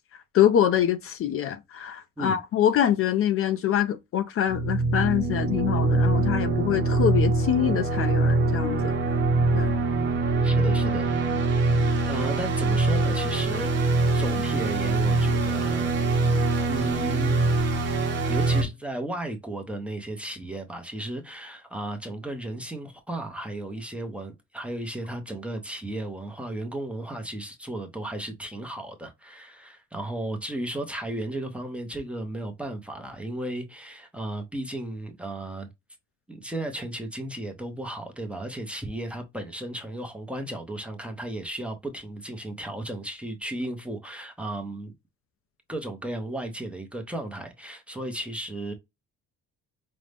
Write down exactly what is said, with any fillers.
德国的一个企业，啊、嗯我感觉那边就 work work life balance 也挺好的，然后他也不会特别轻易的裁员这样子。对，是的，是的。呃，但怎么说呢？其实总体而言，我觉得，嗯，尤其是在外国的那些企业吧，其实啊、整个人性化，还有一些文，还有一些它整个企业文化、员工文化，其实做的都还是挺好的。然后至于说裁员这个方面，这个没有办法啦，因为呃，毕竟呃，现在全球经济也都不好，对吧？而且企业它本身从一个宏观角度上看，它也需要不停的进行调整，去去应付嗯各种各样外界的一个状态，所以其实。